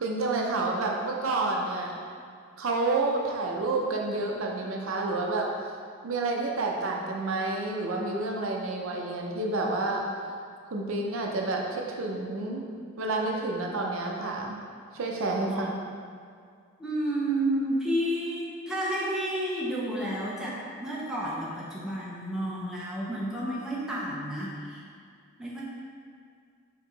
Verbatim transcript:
ปิ๊งจังเลยค่ะว่าแบบเมื่อก่อนเนี่ยเขาถ่ายรูปกันเยอะแบบนี้ไหมคะหรือว่าแบบมีอะไรที่แตกต่างกันไหมหรือว่ามีเรื่องอะไรในวัยเรียนที่แบบว่าคุณปิ๊งอาจจะแบบคิดถึงเวลานึกถึงนะตอนเนี้ยค่ะช่วยแชร์ให้ฟังอืมพี่ถ้าให้พี่ดูแล้วจากเมื่อก่อนกับปัจจุบันมองแล้วมันก็ไม่ค่อยต่างนะไม่ค่อย